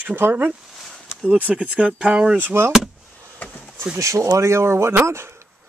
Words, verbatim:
compartment. It looks like it's got power as well for additional audio or whatnot.